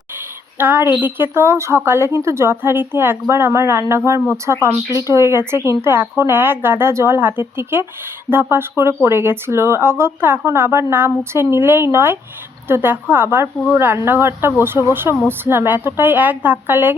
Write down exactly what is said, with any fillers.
আর এদিকে তো সকালে কিন্তু যথারীতি একবার আমার রান্নাঘর মোছা কমপ্লিট হয়ে গেছে, কিন্তু এখন এক গাদা জল হাতের থেকে ধপাস করে পড়ে গেছিলো। অগত্যা এখন আবার না মুছে নিলেই নয়। তো দেখো আবার পুরো রান্নাঘরটা বসে বসে মুছলাম, এতটাই এক ধাক্কা লেগে